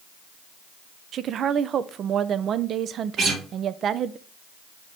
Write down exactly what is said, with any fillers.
She could hardly hope for more than one day's hunting, and yet that had